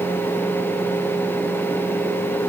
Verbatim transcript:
(no speech)